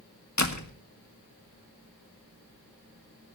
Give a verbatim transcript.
(no speech)